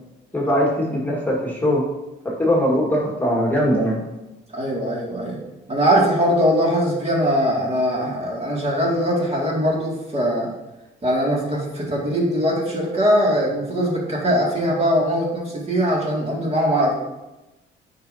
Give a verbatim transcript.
تبقى عايز تثبت نفسك في الشغل، فبتبقى مضغوط ضغطة جامدة يعني. ايوه ايوه ايوه، انا عارف الحوار ده والله، حاسس بيه. انا انا انا شغال دلوقتي حاليا برضو في، يعني انا في في تدريب دلوقتي في شركه، المفروض اثبت كفاءه فيها بقى واموت نفسي فيها عشان امضي معاهم عقد.